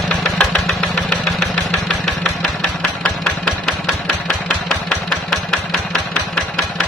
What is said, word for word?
(no speech)